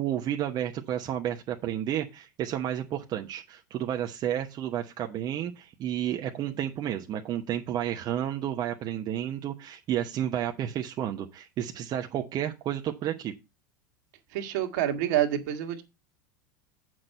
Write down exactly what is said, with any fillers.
um ouvido aberto, o coração aberto para aprender, esse é o mais importante. Tudo vai dar certo, tudo vai ficar bem e é com o tempo mesmo. É com o tempo, vai errando, vai aprendendo e assim vai aperfeiçoando. E se precisar de qualquer coisa, eu tô por aqui. Fechou, cara. Obrigado. Depois eu vou te